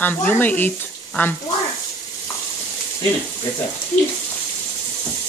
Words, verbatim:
Um, you may eat. Um. Eat it. Get up.